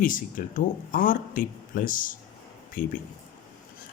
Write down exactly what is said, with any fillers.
P is equal to R T plus P B.